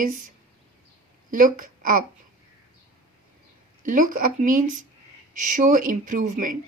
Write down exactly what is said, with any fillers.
is look up. Look up means show improvement.